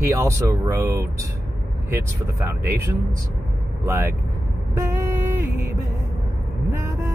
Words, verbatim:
He also wrote hits for the Foundations, like Baby.